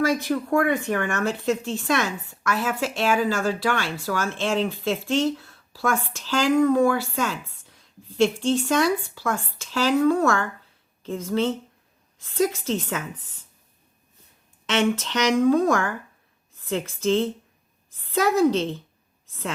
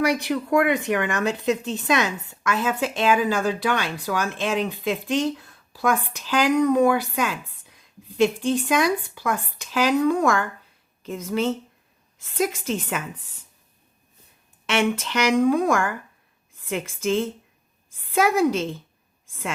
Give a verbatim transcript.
my two quarters here and I'm at fifty cents, I have to add another dime. So I'm adding fifty plus ten more cents. fifty cents plus ten more gives me sixty cents. And ten more, sixty, seventy.